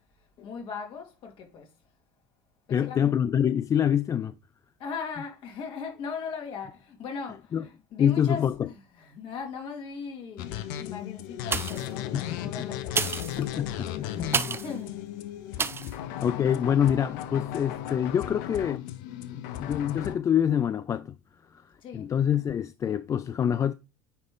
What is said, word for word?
muy vagos porque pues, pues Te, te iba a solamente... preguntar, ¿y si la viste o no? No, no la vi. ah, Bueno, No, vi viste su muchas, foto. nada, nada más vi imagencitas, pero no me tocó ver la película. Ok, bueno, mira, pues este, yo creo que, yo, yo sé que tú vives en Guanajuato, Sí, entonces, este, pues Guanajuato